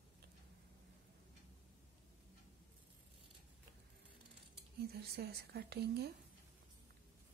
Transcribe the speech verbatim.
इधर से ऐसे काटेंगे।